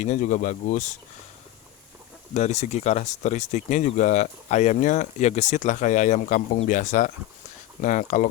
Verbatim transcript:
ini juga bagus. Dari segi karakteristiknya juga ayamnya ya gesit lah kayak ayam kampung biasa. Nah kalau